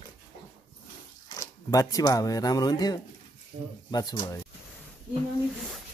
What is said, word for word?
बाछी भयो राम्रो हुन्थ्यो बाछु भयो